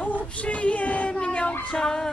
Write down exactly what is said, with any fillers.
Przyjemniał czas.